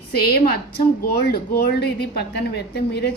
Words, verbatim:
same అచ్చం gold gold ఇది పక్కన పెడితే మీరే